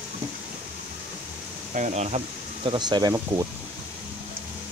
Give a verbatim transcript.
ไฟอ่อนๆครับแล้วก็ใส่ใบมะกรูด